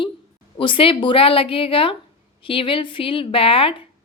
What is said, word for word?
उसे बुरा लगेगा, he will feel bad.